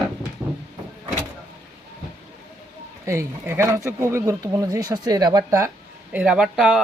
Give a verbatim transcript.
এই এখানে হচ্ছে খুবই গুরুত্বপূর্ণ জিনিস হচ্ছে এই রাবারটা এই রাবারটা